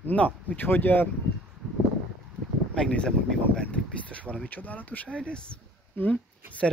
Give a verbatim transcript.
Na, úgyhogy uh, megnézem, hogy mi van bent. Biztos valami csodálatos hely lesz. Hm?